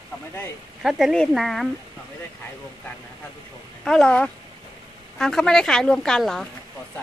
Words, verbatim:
เขาไม่ได้เขาจะรีดน้ำเขาไม่ได้ขายรวมกันนะท่านผู้ชมเอาเหรออ่าเขาไม่ได้ขายรวมกันเหรอ